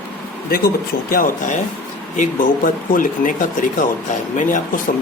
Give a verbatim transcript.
देखो बच्चों, क्या होता है, एक बहुपद को लिखने का तरीका होता है, मैंने आपको